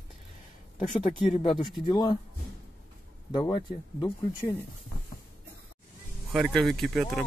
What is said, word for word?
Так что такие, ребятушки, дела. Давайте, до включения. В Харькове кипят работы.